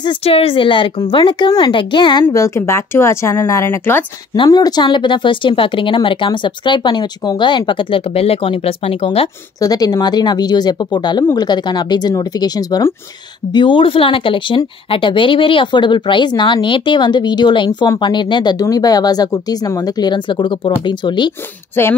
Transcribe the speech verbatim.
Sisters, எல்லாருக்கும் வணக்கம் and again welcome back to our channel Narayana Clothes. நம்மளோட சேனலை இப்ப தான் first time பார்க்கறீங்கன்னா மறக்காம subscribe பண்ணி வச்சுக்கோங்க and பக்கத்துல இருக்க bell icon press பண்ணிக்கோங்க so that இந்த மாதிரி நான் videos எப்ப போட்டாலும் உங்களுக்கு அதுக்கான updates and notifications வரும். Beautiful ஆன collection at a very very affordable price. நான் நேத்தே வந்து வீடியோல inform பண்ணிருந்தேன் the Duni by Avaza kurtis நம்ம வந்து clearanceல கொடுக்க போறோம் அப்படினு சொல்லி. So